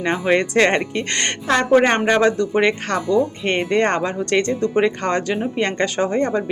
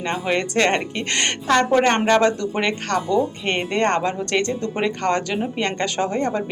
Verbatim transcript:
না হয়েছে আর কি। তারপরে আমরা আবার দুপুরে খাবো, খেয়ে দিয়ে আবার হচ্ছে এই যে দুপুরে খাওয়ার জন্য প্রিয়াঙ্কা সহই আবার